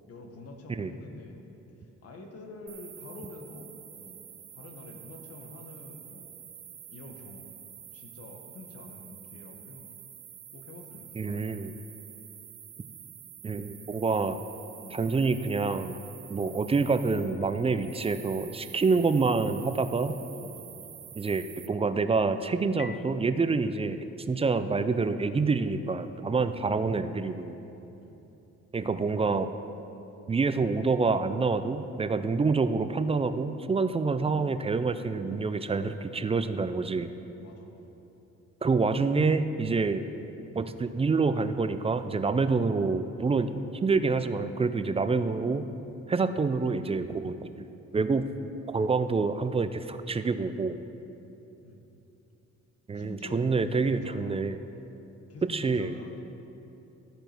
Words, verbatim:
여러 문화 체험을 예. 했는데 아이들을 다루면서 어, 다른 나라의 문화 체험을 하는 어, 이런 경험 진짜 흔치 않은 기회라고 생각해요. 꼭 해봤으면 좋겠어요. 음, 음, 뭔가 단순히 그냥 뭐 어딜 가든 막내 위치에서 시키는 것만 하다가 어, 맞아, 맞아. 이제 뭔가 내가 책임자로서 얘들은 이제 진짜 말 그대로 애기들이니까 나만 바라보는 애들이고 그러니까 뭔가 위에서 오더가 안 나와도 내가 능동적으로 판단하고 순간순간 상황에 대응할 수 있는 능력이 자연스럽게 길러진다는 거지. 맞아, 맞아. 그 와중에 이제 어쨌든 일로 간 거니까 이제 남의 돈으로 물론 힘들긴 하지만 그래도 이제 남의 돈으로 회사 돈으로 이제 그 외국 관광도 한번 이렇게 싹 즐기고 오고 음 진짜 좋네 되게 좋네 계속 그치. 준비하잖아.